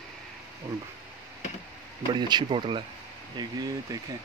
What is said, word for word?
और बड़ी अच्छी बोतल है। एक ये देखें